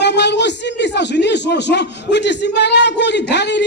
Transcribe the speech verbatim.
Mwangosindisa zvini izvozvo kuti simba rako rigare